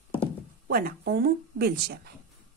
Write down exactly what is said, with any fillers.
ونقوم بالجمع.